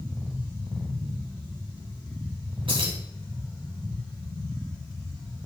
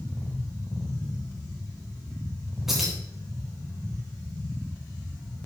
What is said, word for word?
(no speech)